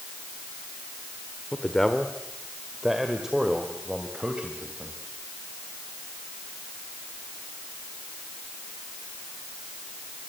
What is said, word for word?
What the devil? That editorial is on the coaching system.